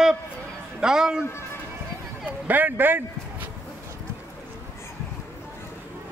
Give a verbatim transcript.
Up, down, bend, bend.